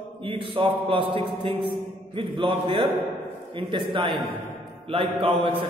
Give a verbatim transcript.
eat soft plastic things which block their intestine, like cow, et cetera.